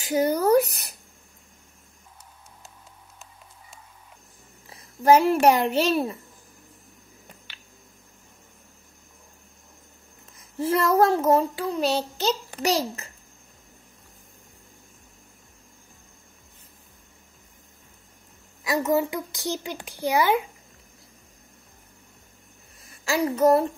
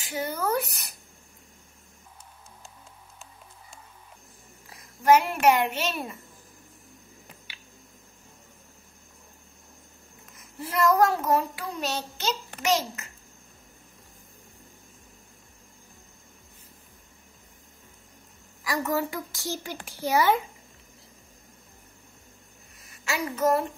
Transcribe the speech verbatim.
twos, wondering. Now I'm going to make it big. I'm going to keep it here. I'm going